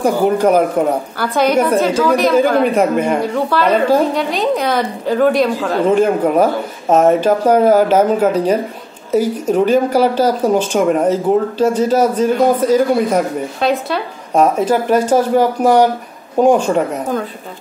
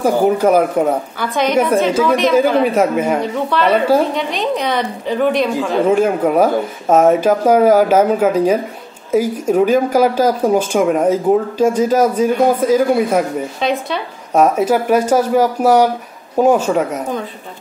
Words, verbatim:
Gold colour করা। আচ্ছা এটা হচ্ছে রোডিয়াম এরকমই থাকবে। হ্যাঁ রূপার ফিঙ্গারিং রোডিয়াম করা, রোডিয়াম করা। আর এটা আপনার ডায়মন্ড কাটিং এর। এই রোডিয়াম কালারটা আপনার নষ্ট হবে না, এই গোল্ডটা যেটা যেরকম আছে এরকমই থাকবে। প্রাইসটা এটা প্রাইসটা আসবে আপনার পনেরোশো টাকা। পনেরোশো টাকা।